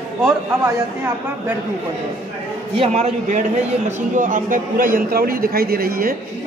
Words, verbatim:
और अब आ जाते हैं आपका बेड के ऊपर। ये हमारा जो बेड है, ये मशीन जो आपका पूरा यंत्रावली दिखाई दे रही है